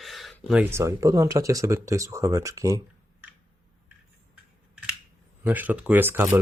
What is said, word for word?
No i co? I podłączacie sobie tutaj słuchaweczki. Na środku jest kabel